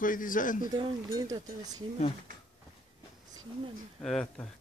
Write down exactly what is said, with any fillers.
Koy diyeceğim. Bu da linda da Sliman. Sliman. Evet.